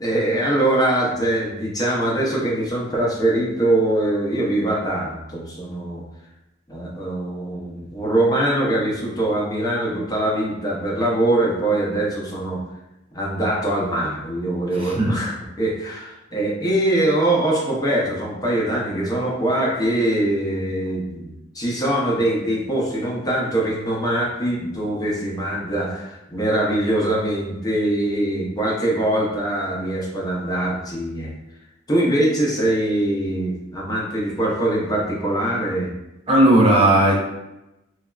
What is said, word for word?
E allora, cioè, diciamo, adesso che mi sono trasferito, eh, io vivo a Taranto, sono eh, un un romano che ha vissuto a Milano tutta la vita per lavoro e poi adesso sono andato al mare, io volevo... e, e- e ho, ho scoperto, sono un paio d'anni che sono qua, che ci sono dei, dei posti non tanto rinomati dove si mangia meravigliosamente e qualche volta riesco ad andarci. eh. Tu invece sei amante di qualcosa in particolare? Allora,